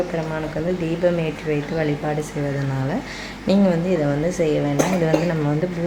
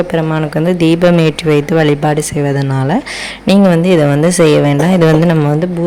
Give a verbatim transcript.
பெருமானுக்கு வந்து தீபம் ஏற்றி வைத்து வழிபாடு செய்வதனால நீங்கள் வந்து இதை வந்து செய்ய வேண்டாம். இது வந்து நம்ம வந்து